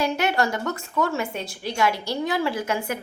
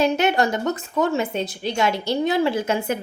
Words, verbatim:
centered on the book's core message regarding environmental conservation.